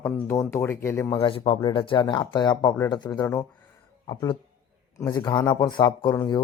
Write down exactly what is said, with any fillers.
आपण दोन तुकडे केले मगाशी पापलेटाचे आणि आता या पापलेटाचं मित्रांनो आपलं म्हणजे घाण आपण साफ करून घेऊ.